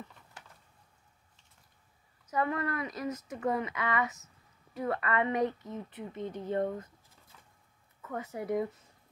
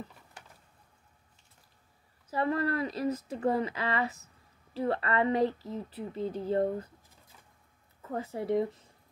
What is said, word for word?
Someone on Instagram asked, do I make YouTube videos? Of course I do.